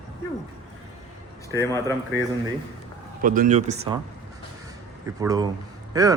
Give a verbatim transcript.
Stay మాత్రం craze ఉంది, పొద్దున్న చూపిస్తా. ఇప్పుడు